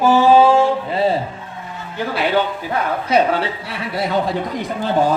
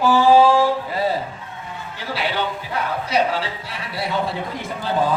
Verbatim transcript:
โอ้เออยังต้องไหนลองสิถ้าแค่ประมาณนี้อ่าฮันเดี๋ยวให้เขาขยับเก้าอี้สักหน่อยบอก